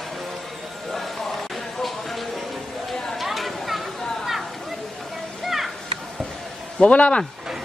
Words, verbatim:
Mau bola bang?